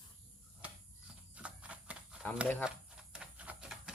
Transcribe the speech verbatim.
ทำเลยครับ